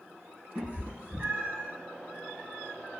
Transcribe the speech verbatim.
(no speech)